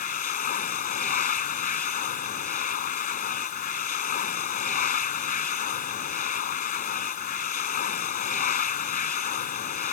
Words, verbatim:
(no speech)